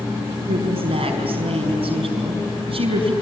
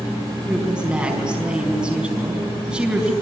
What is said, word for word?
It was Maggie's lane as usual. She refused